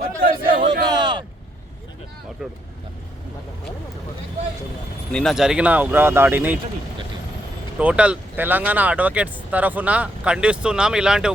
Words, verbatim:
నిన్న జరిగిన ఉగ్రవాద దాడిని టోటల్ తెలంగాణ అడ్వకేట్స్ తరఫున ఖండిస్తున్నాం. ఇలాంటి